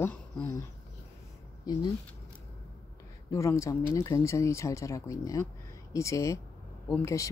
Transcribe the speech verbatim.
어. 얘는 노랑 장미는 굉장히 잘 자라고 있네요. 이제 옮겨 심을게요.